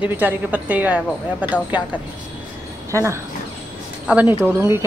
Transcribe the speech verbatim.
बेचारे के पत्ते ही गायब हो गए। अब बताओ क्या करें, है ना। अब नहीं तोड़ूंगी।